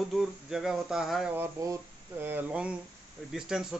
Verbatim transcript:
दूर जगह होता है और बहुत लॉन्ग डिस्टेंस